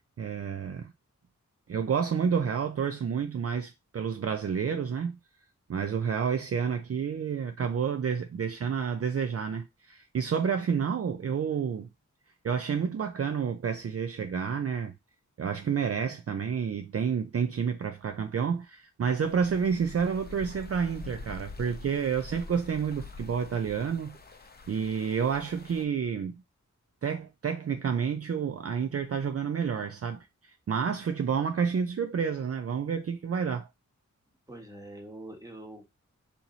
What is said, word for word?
É, eu gosto muito do Real, torço muito mais pelos brasileiros, né? Mas o Real esse ano aqui acabou de- deixando a desejar, né? E sobre a final, eu, eu achei muito bacana o P S G chegar, né? Eu acho que merece também e tem, tem time para ficar campeão. Mas eu, para ser bem sincero, eu vou torcer para Inter, cara, porque eu sempre gostei muito do futebol italiano e eu acho que tec- tecnicamente o- a Inter tá jogando melhor, sabe? Mas futebol é uma caixinha de surpresas, né? Vamos ver o que que vai dar. Pois é, eu, eu